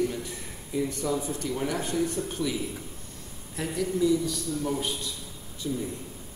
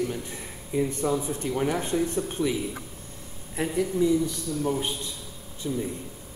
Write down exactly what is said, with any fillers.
in Psalm fifty-one. Actually, it's a plea, and it means the most to me.